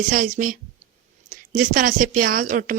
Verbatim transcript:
Size में। जिस तरह से प्याज और टमाटर